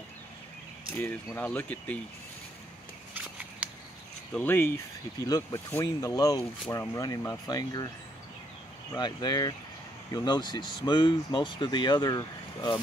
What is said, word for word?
is when I look at the the leaf, if you look between the lobes where I'm running my finger right there, you'll notice it's smooth. Most of the other uh,